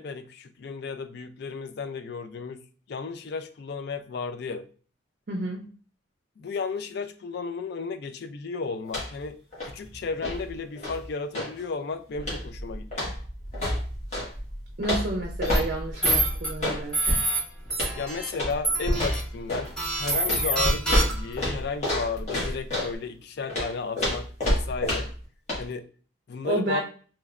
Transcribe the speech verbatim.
beri küçüklüğümde ya da büyüklerimizden de gördüğümüz yanlış ilaç kullanımı hep vardı ya. Hı hı. Bu yanlış ilaç kullanımının önüne geçebiliyor olmak, hani küçük çevremde bile bir fark yaratabiliyor olmak benim çok hoşuma gitti. Nasıl mesela yanlış ilaç kullanımı? Ya mesela en basitinden herhangi bir ağrı bölgeyi, herhangi bir ağrıda direkt böyle ikişer tane atmak vesaire. Hani bunları... O ben...